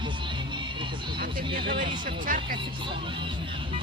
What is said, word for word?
А ты мне говоришь, овчарка сексуальная.